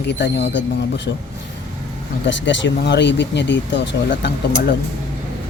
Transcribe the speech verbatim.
Kita nyo agad mga boss, oh. Nagasgas yung mga rivet niya dito. So latang tumalon.